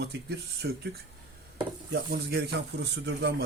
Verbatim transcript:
otomatik bir söktük. Yapmanız gereken prosedürden